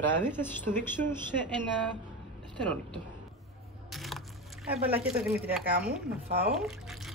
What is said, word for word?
βράδυ θα σας το δείξω σε ένα δευτερόλεπτο. Έβαλα και τα δημητριακά μου να φάω.